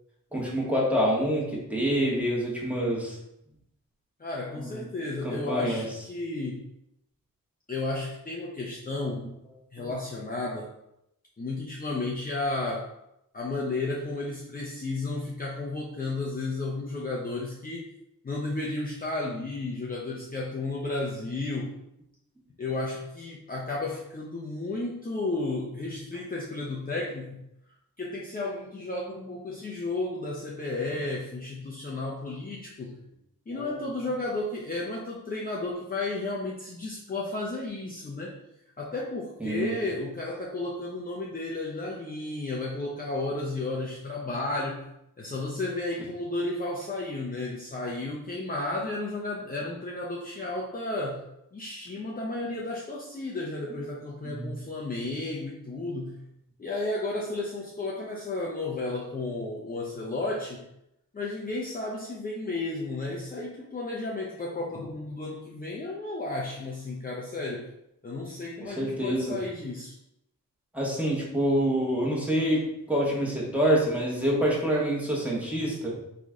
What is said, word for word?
Com o último quatro a um que teve, as últimas Cara, com certeza. Eu acho campanhas. que eu acho que tem uma questão relacionada muito intimamente à, à maneira como eles precisam ficar convocando, às vezes, alguns jogadores que não deveriam estar ali, jogadores que atuam no Brasil. Eu acho que acaba ficando muito restrita a escolha do técnico, porque tem que ser alguém que joga um pouco esse jogo da C B F, institucional, político. E não é todo jogador que, é, não é todo treinador que vai realmente se dispor a fazer isso, né? Até Sim. porque o cara tá colocando o nome dele ali na linha, vai colocar horas e horas de trabalho. É só você ver aí como o Dorival saiu, né? Ele saiu queimado e era um jogador, era um treinador que tinha alta estima da maioria das torcidas, né? Depois da campanha com o Flamengo e tudo. E aí agora a seleção se coloca nessa novela com o Ancelotti, mas ninguém sabe se vem mesmo, né? Isso aí pro planejamento da Copa do Mundo do ano que vem é uma lástima, assim, cara, sério. Eu não sei Com como a gente pode certeza. sair disso. Assim, tipo, eu não sei qual time você torce, mas eu particularmente sou santista.